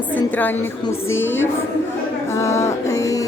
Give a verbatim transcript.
центральних музеїв.